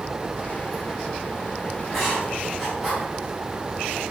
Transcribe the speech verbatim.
(no speech)